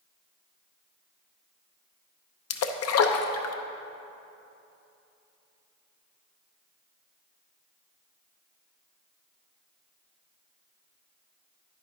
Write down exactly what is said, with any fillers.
(no speech)